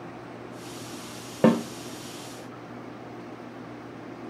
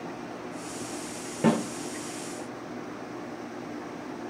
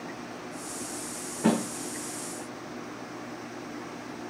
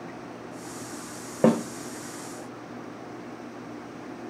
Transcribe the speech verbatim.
(no speech)